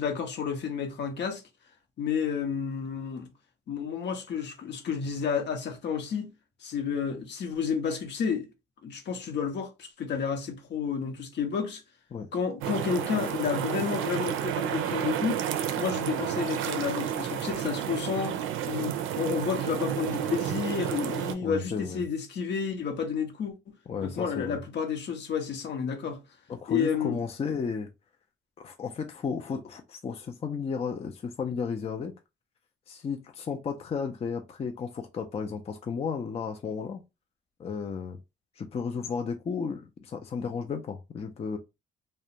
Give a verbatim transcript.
d'accord sur le fait de mettre un casque, mais euh, moi, ce que je, ce que je disais à, à certains aussi, c'est euh, si vous aimez, parce que tu sais, je pense que tu dois le voir, parce que tu as l'air assez pro dans tout ce qui est boxe. Ouais. Quand, quand quelqu'un il a vraiment, vraiment fait un défi, moi je déconseille d'être sur la boxe, parce que tu sais que ça se ressent, on, on voit qu'il va pas prendre du plaisir, il va Ouais, c'est juste vrai. essayer d'esquiver, il va pas donner de coups. Ouais, Donc ça moi, c'est la, la vrai. plupart des choses, ouais, c'est ça, on est d'accord. Donc faut Et juste euh, commencer et en fait faut, faut, faut, faut se familiariser, se familiariser avec. Si tu te sens pas très agréable, très confortable par exemple, parce que moi là à ce moment-là, euh, je peux recevoir des coups, ça, ça me dérange même pas. Je peux.